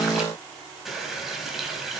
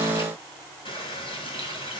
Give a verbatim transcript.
(no speech)